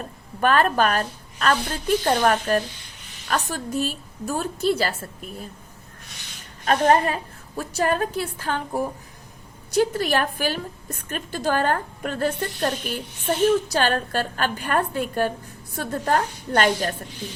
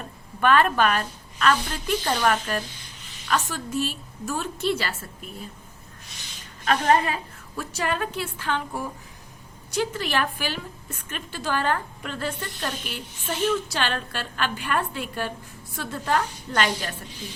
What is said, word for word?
बार बार आवृत्ति करवाकर अशुद्धि दूर की जा सकती है। अगला है उच्चारण के स्थान को चित्र या फिल्म स्क्रिप्ट द्वारा प्रदर्शित करके सही उच्चारण कर अभ्यास देकर शुद्धता लाई जा सकती है।